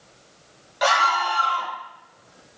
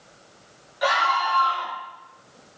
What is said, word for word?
(no speech)